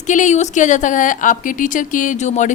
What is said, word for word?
इसके लिए यूज़ किया जाता है आपके टीचर के जो मॉडिफिकेशन